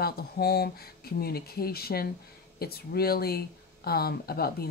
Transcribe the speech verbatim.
about the home, communication. It's really um, about being